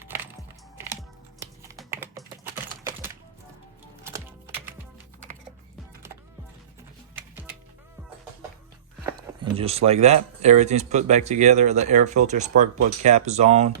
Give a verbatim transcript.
And just like that, everything's put back together. The air filter spark plug cap is on.